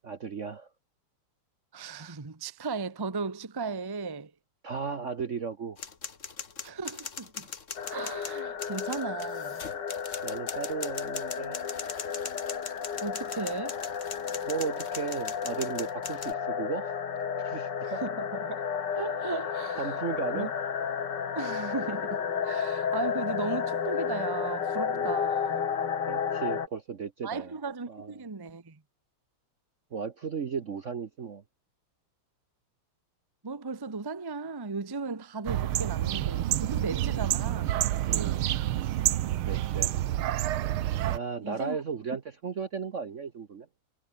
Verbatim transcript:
아들이야. 축하해. 더더욱 축하해. 다 아들이라고. 괜찮아. 나는 딸이야. 어떡해? 어, 어떡해. 아들인데 바꿀 수 있어, 그거? 반품 가능? 아이, 그래도 너무 축복이다, 야. 부럽다. 그렇지, 벌써 넷째다. 와이프가 좀 아, 힘들겠네. 와이프도 이제 노산이지, 뭐. 뭘 벌써 노산이야. 요즘은 다들 그렇게 낳는데. 지금 넷째잖아. 음, 넷째. 아, 이제 나라에서 우리한테 상 줘야 되는 거 아니냐, 이 정도면?